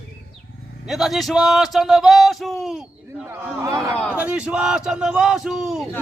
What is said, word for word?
Netaji Subhash Chandra Basu, Netaji Subhash Chandra Basu.